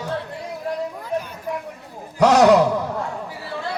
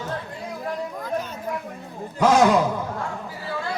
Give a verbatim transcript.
હા હા